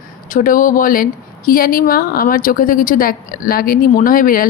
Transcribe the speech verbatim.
ছোটো বউ বলেন, কি জানি মা, আমার চোখে তো কিছু দেখ লাগেনি, মনে হয় বিড়াল